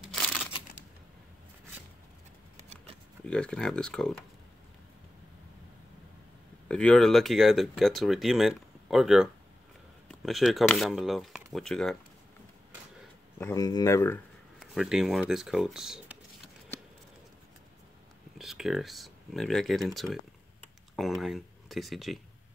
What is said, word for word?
You guys can have this code. If you're the lucky guy that got to redeem it, or girl, make sure you comment down below what you got. I have never redeemed one of these codes. I'm just curious. Maybe I get into it online, T C G.